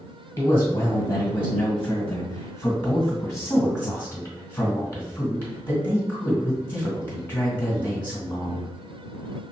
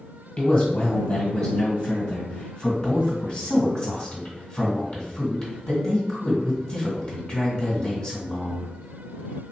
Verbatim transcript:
It was well that it was no further, for both were so exhausted from want of food that they could with difficulty drag their legs along.